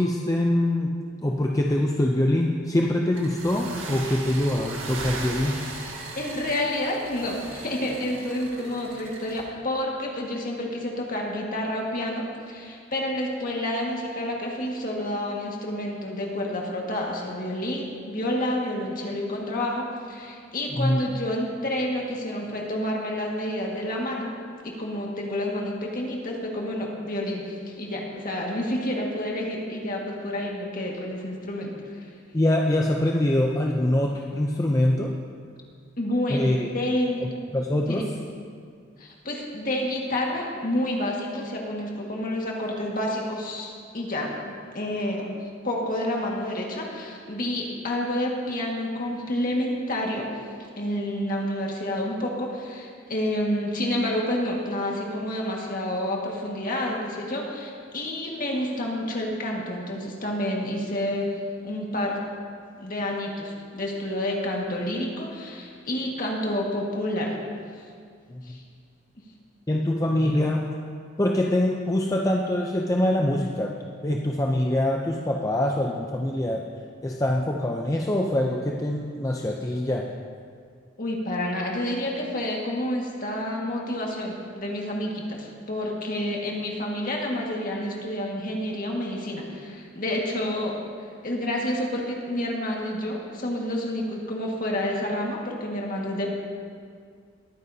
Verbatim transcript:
¿O por qué te gustó el violín? ¿Siempre te gustó o qué te llevó a tocar violín? En realidad no, eso es como otra historia, porque pues yo siempre quise tocar guitarra o piano, pero en la escuela de música a la que fui solo daban instrumentos de cuerda frotados, violín, viola, violonchelo y contrabajo, y cuando yo entré lo que hicieron fue tomarme las medidas de la mano, y como tengo las manos pequeñitas fue como no, violín, y ya, o sea, ni siquiera pude elegir, y ya pues por ahí me quedé con ese instrumento. ¿Y, ha, y has aprendido algún otro instrumento? Bueno, eh, de... ¿Los otros? De, pues de guitarra, muy básico, o sea, conozco como los acordes básicos y ya, eh, poco de la mano derecha. Vi algo de piano complementario en la universidad un poco, eh, sin embargo, pues no, nada así como demasiado a profundidad, qué sé yo, y me gusta mucho el canto, entonces también hice un par de añitos de estudio de canto lírico y canto popular. ¿Y en tu familia, por qué te gusta tanto ese tema de la música? ¿En tu familia, tus papás o algún familiar está enfocado en eso o fue algo que te nació a ti y ya? Uy, para nada, yo diría que fue como esta motivación de mis amiguitas, porque en mi familia la mayoría han estudiado ingeniería o medicina. De hecho, es gracioso porque mi hermano y yo somos los únicos como fuera de esa rama, porque mi hermano es de